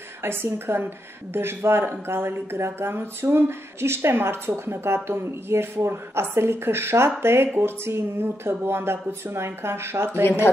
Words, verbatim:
Այսինքն դժվար ընկալելի գրականություն, ճիշտ եմ արդյոք նկատում, երբ որ ասելիքը շատ է, գործի նյութը, բովանդակությունը այնքան շատ է,